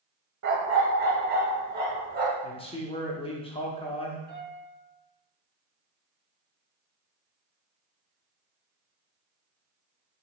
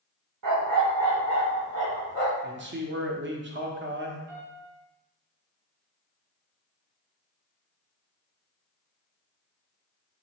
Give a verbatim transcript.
and see where it leaves Hawkeye.